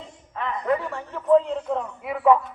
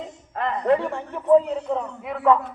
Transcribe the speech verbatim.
மங்கி போய் இருக்கிறோம் இருக்கோம்